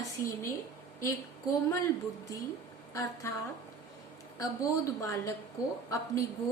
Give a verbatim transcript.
हसीने एक कोमल बुद्धि अर्थात अबोध बालक को अपनी गोद